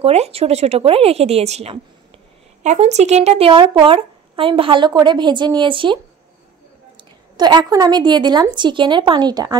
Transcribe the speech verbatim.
করে ছোট ছোট করে রেখে দিয়েছিলাম। এখন চিকেনটা দেওয়ার পর আমি ভালো করে ভেজে নিয়েছি। তো এখন আমি দিয়ে দিলাম চিকেনের পানিটা।